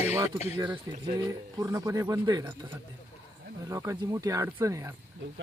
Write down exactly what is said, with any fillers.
वाहतुकीचे रस्ते हे पूर्णपणे बंद आहेत आता सध्या. लोकांची मोठी अडचण आहे.